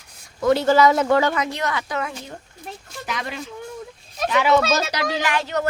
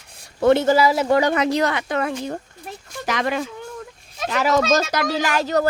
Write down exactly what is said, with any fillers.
उड़ी गला गोड़ भांगी हाथ भांगी तार अवस्था ढिला हो